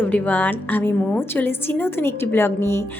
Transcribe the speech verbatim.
Everyone, আমি মৌ চলে এসেছি নতুন একটি ব্লগ নিয়ে।